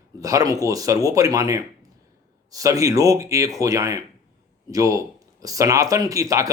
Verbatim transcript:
धर्म को सर्वोपरि माने, सभी लोग एक हो जाएं, जो सनातन की ताकत